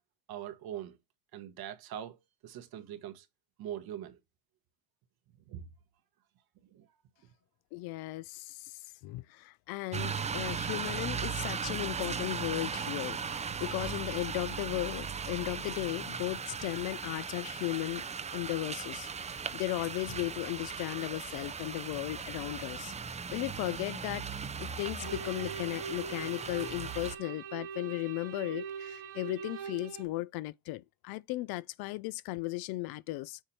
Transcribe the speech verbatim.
our own, and that's how the system becomes more human. Yes. And uh, humanity is such an important word here because in the end of the world, end of the day, both STEM and arts are human endeavors. They're always way to understand ourselves and the world around us. When we forget that, things become mechani- mechanical, impersonal, but when we remember it, everything feels more connected. I think that's why this conversation matters.